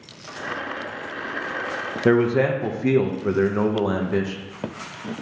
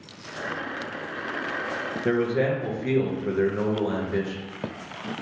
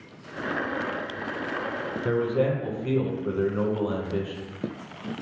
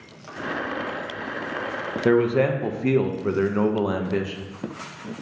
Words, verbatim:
There was ample field for their noble ambition.